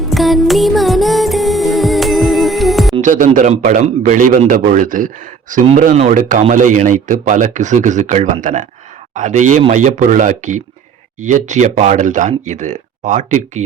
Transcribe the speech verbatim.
பஞ்சதந்திரம் படம் வெளிவந்த பொழுது சிம்ரனோடு கமலை இணைத்து பல கிசுகிசுக்கள் வந்தன. அதையே மையப்பொருளாக்கி இயற்றிய பாடல்தான் இது. பாட்டிற்கு